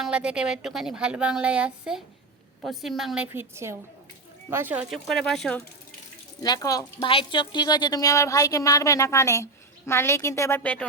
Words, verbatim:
বাংলা থেকে এবার একটুখানি ভালো বাংলায় আসছে, পশ্চিমবাংলায় ফিরছেও। বসো, চুপ করে বসো। দেখো ভাইয়ের চোখ ঠিক হয়েছে, তুমি আবার ভাইকে মারবে না কানে, মারলেই কিন্তু এবার পেটো।